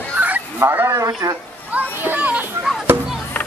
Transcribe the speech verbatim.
流れ打ちです。